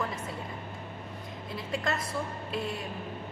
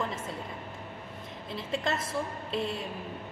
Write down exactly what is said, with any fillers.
con ese acelerante. En este caso, eh,